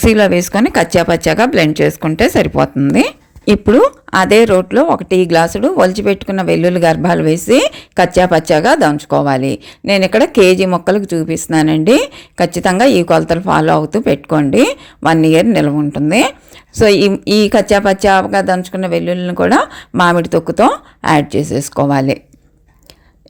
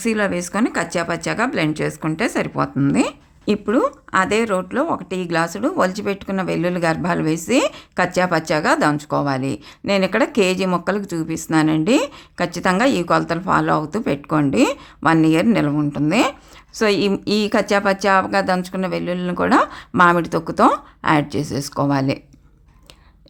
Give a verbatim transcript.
మిక్సీలో వేసుకొని కచ్చా పచ్చాగా బ్లెండ్ చేసుకుంటే సరిపోతుంది. ఇప్పుడు అదే రోట్లో ఒక టీ గ్లాసుడు ఒలిచిపెట్టుకున్న వెల్లుల్లి గర్భాలు వేసి కచ్చా పచ్చాగా దంచుకోవాలి. నేను ఇక్కడ కేజీ ముక్కలకు చూపిస్తున్నానండి. ఖచ్చితంగా ఈ కొలతలు ఫాలో అవుతూ పెట్టుకోండి, వన్ ఇయర్ నిల్వ ఉంటుంది. సో ఈ ఈ కచ్చా పచ్చాగా దంచుకున్న వెల్లుల్లిని కూడా మామిడి తొక్కుతో యాడ్ చేసేసుకోవాలి.